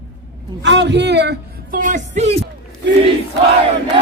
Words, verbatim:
out here for a cease. Ceasefire now.